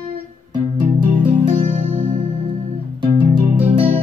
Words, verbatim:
(no speech)